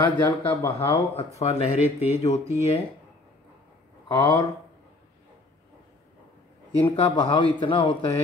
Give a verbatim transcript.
जल का बहाव अथवा लहरें तेज होती है और इनका बहाव इतना होता है